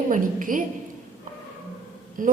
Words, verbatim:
மணிக்கு